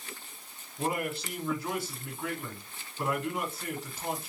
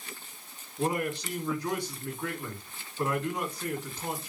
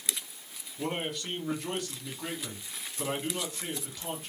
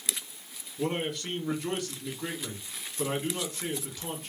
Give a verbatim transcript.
What I have seen rejoices me greatly, but I do not say it to taunt you.